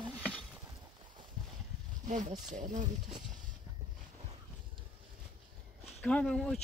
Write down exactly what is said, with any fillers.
Babası öyle bir taş. Kanım